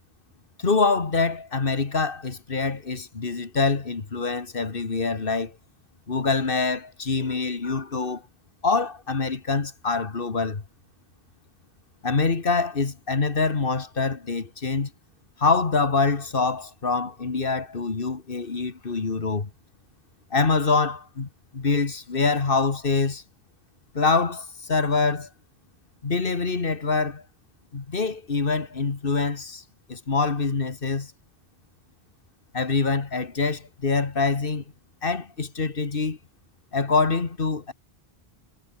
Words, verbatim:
Throughout that, America spread its digital influence everywhere like Google Map, Gmail, YouTube. All Americans are global. America is another monster. They change how the world shops from India to U A E to Europe. Amazon builds warehouses, cloud servers, delivery network. They even influence small businesses. Everyone adjusts their pricing and strategy according to